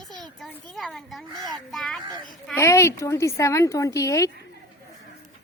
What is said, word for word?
twenty-seven, twenty-eight, thirty, thirty. Hey, twenty-seven, twenty-eight.